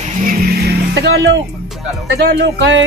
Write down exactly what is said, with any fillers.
Tagalog. Tagalog kay